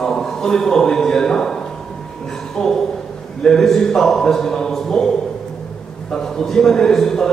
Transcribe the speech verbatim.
نحطوا لي بروبليم ديالنا، نحطوا لي ريزولطا باش نوصلوا، كنحطوا ديما لي ريزولطا